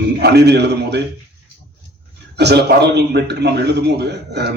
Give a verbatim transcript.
அநீதி எழுதும் போதே சில பாடல்கள் மெட்டுக்கு நம்ம எழுதும் போது